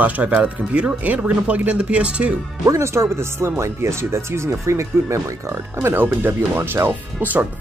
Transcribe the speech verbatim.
flash drive out of the computer, and we're going to plug it in the P S two. We're going to start with a slimline P S two that's using a FreeMcBoot memory card. I'm going to open W Launch Elf. We'll start the